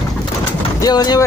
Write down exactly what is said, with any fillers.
Дело не в